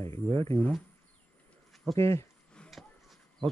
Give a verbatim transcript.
Weird, you know. Okay.